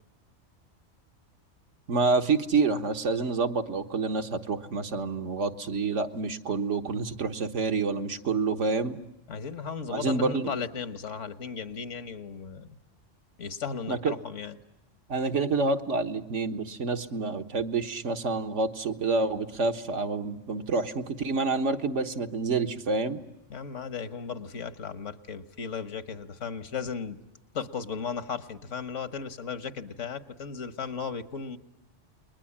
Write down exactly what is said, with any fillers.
ما في كتير، احنا بس عايزين نظبط لو كل الناس هتروح مثلا غطس دي، لا مش كله، كل الناس هتروح سفاري ولا مش كله، فاهم. عايزين نحاول نظبطها عايزين ان احنا نطلع برضو. الاثنين، بصراحه الاثنين جامدين يعني ويستاهلوا انا انك كده تروحهم يعني. انا كده كده هطلع الاتنين، بس في ناس ما بتحبش مثلا غطس وكده وبتخاف أو ما بتروحش، ممكن تيجي معانا على المركب بس ما تنزلش، فاهم. يا عم عادي، هيكون برضه في اكل على المركب، في لايف جاكيت، انت فاهم، مش لازم تغطس بالمعنى حرفي، انت فاهم اللي هو تلبس اللايف جاكيت بتاعك وتنزل، فاهم اللي هو بيكون